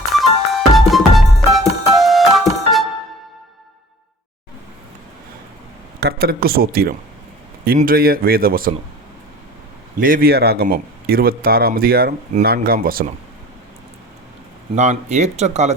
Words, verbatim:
கர்த்தருக்கு சோத்திரம். இன்றைய வேத வசனம் லேவியராகமம் இருபத்தாறாம் அதிகாரம் நான்காம் வசனம். நான் ஏற்ற காலத்தில்